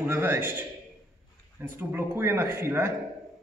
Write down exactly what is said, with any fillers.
mogę wejść. Więc tu blokuję na chwilę.